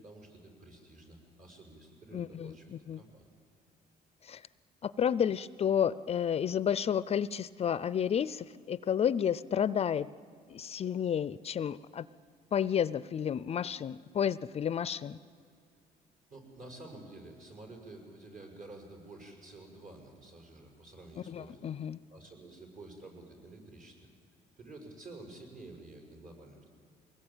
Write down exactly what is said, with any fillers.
Потому что это престижно, особенно если природа Мгм, оплачивает мгм. компанию. А правда ли, что, э, из-за большого количества авиарейсов экология страдает сильнее, чем от поездов или машин поездов или машин? Ну, на самом деле самолеты выделяют гораздо больше С О два на пассажира по сравнению с Мгм, поездом, мгм. особенно если поезд работает на электричестве. Перелеты в целом сильнее влияют на глобальную обстановку.